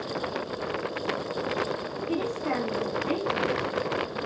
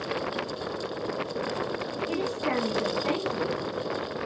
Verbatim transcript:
It is termed the Baker.